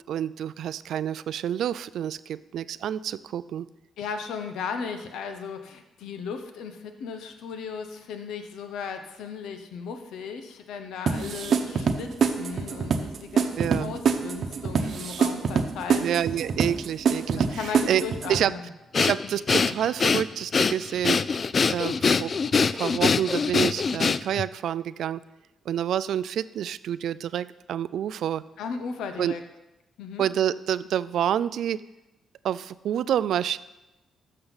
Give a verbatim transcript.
und du hast keine frische Luft und es gibt nix anzugucken. Ja, schon gar nicht. Also, die Luft in Fitnessstudios finde ich sogar ziemlich muffig, wenn da alle sitzen und sich die ganzen Ja. Ausdünstungen im Raum verteilen. Ja, ja, eklig, eklig. Da kann man Ey, ich habe durchatmen. ich habe das total Verrückteste gesehen, ähm, vor paar Wochen, da bin ich, äh, Kajak fahren gegangen und da war so 'n Fitnessstudio direkt am Ufer Am Ufer und direkt. und Mhm. da da da waren die auf Rudermasch